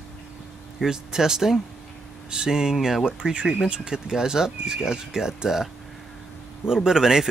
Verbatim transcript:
Here's the testing, seeing uh, what pre-treatments will get the guys up. These guys have got uh, a little bit of an aphid